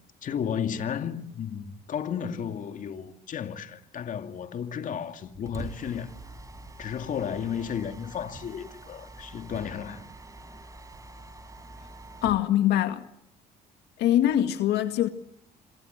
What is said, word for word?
其实我以前嗯高中的时候有健过身，大概我都知道怎么如何训练，只是后来因为一些原因放弃这个是锻炼了。哦，明白了。诶，那你除了就